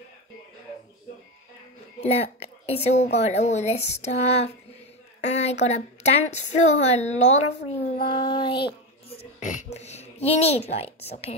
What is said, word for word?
Look, it's all got all this stuff. And I got a dance floor, a lot of lights. You need lights, okay?